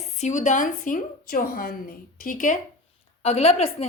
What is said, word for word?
शिवदान सिंह चौहान ने। ठीक है, अगला प्रश्न